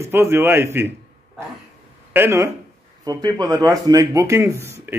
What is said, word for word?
Expose your wife. I know, for people that wants to make bookings.